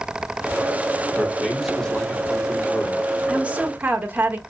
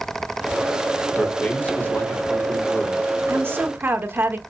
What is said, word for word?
Her face was like a healthy girl. I'm so proud of having